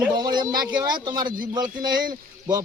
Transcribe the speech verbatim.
તમારે એમ ના કહેવાય, તમારે જીભ વળતી નહીં.